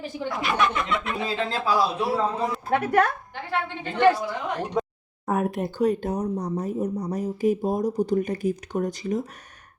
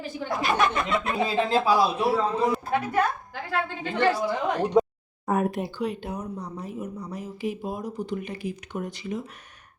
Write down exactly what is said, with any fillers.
বেশি করে খাও তুমি এটা নিয়ে পালাও জোর রাখে যা রাখে সামনে নিতে আর দেখো এটা ওর মামাই ওর মামাই ওকে এই বড় পুতুলটা গিফট করেছিল